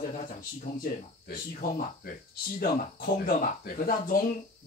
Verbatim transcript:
他讲虚空界嘛，虚空嘛，对，虚的嘛，空的嘛，对，可是它融